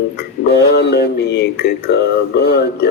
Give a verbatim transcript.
बाल्मीकि का